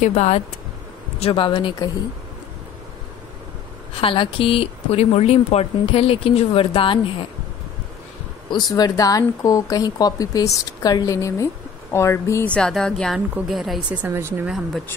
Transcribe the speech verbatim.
के बाद जो बाबा ने कही, हालांकि पूरी मुरली इम्पॉर्टेंट है, लेकिन जो वरदान है उस वरदान को कहीं कॉपी पेस्ट कर लेने में और भी ज़्यादा ज्ञान को गहराई से समझने में हम बच्चों